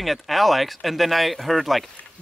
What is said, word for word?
at Alex, and then I heard like